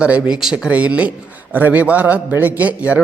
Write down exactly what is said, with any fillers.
ವೀಕ್ಷಕರೇ, ಇಲ್ಲಿ ರವಿವಾರ ಬೆಳಿಗ್ಗೆ ಎರಡು